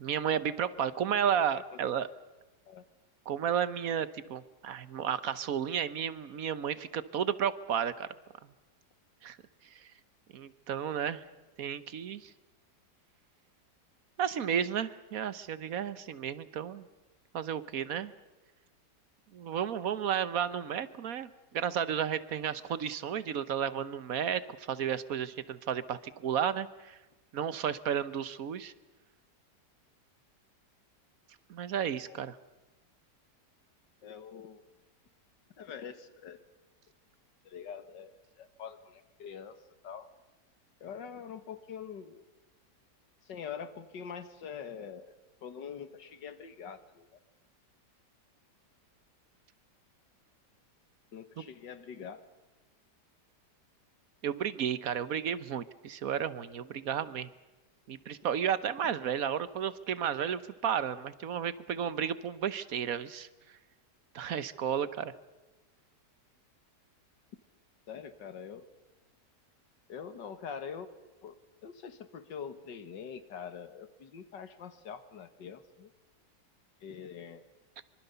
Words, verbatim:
Minha mãe é bem preocupada. Como ela, ela, como ela é minha, tipo, ai, a caçulinha, aí minha, minha mãe fica toda preocupada, cara, com ela. Então, né, tem que. É assim mesmo, né? É assim, eu digo, é assim mesmo, então, fazer o quê, né? Vamos, vamos levar no médico, né? Graças a Deus a gente tem as condições de estar levando no médico, fazer as coisas tentando fazer particular, né? Não só esperando do SUS. Mas é isso, cara. É o. É, velho, é, é, tá ligado? É, é foda quando é criança e tal. Eu era, era um pouquinho. Sim, eu era um pouquinho mais. É, todo mundo nunca cheguei a brigar, tá ligado? Nunca cheguei a brigar. Eu briguei, cara, eu briguei muito. Isso eu era ruim, eu brigava mesmo. E principal, e eu até mais velho. Agora quando eu fiquei mais velho eu fui parando. Mas teve uma vez que eu peguei uma briga por besteira, viu? Da escola, cara. Sério, cara, eu. Eu não, cara, eu. Eu não sei se é porque eu treinei, cara. Eu fiz muita arte marcial quando era criança, né? E